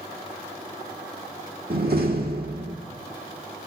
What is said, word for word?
(no speech)